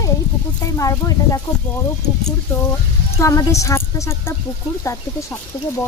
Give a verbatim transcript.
এই পুকুরটাই মারবো। এটা দেখো বড় পুকুর, তো তো আমাদের সাতটা সাতটা পুকুর, তার থেকে সব থেকে বড়